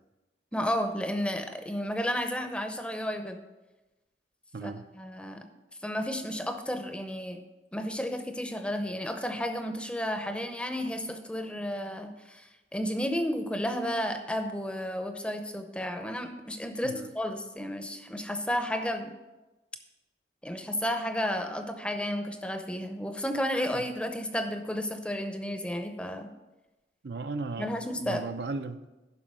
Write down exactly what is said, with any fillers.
ما آه، لإن يعني المجال اللي أنا عايزاه عايزة أشتغل إيه آي بجد. ف اهم. فما فيش مش أكتر يعني ما فيش شركات كتير شغّالة فيه، يعني أكتر حاجة منتشرة حاليًا يعني هي الsoftware engineering وكلّها بقى app وwebsites وبتاع، وأنا مش interested إمم. خالص، يعني مش مش حاسّاها حاجة يعني مش حاسّاها حاجة ألطف حاجة يعني ممكن أشتغل فيها، وخصوصًا كمان الAI دلوقتي هيستبدل كل الsoftware engineers يعني ف ما هو ما أنا لهاش ب مستقبل. باقلِّب